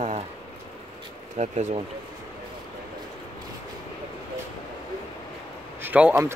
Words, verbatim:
Drei Personen. Stau am